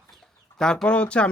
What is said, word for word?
তারপর হচ্ছে আমি